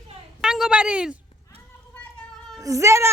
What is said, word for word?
টাঙ্গবাড়ির জেরা